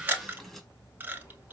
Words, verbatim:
(no speech)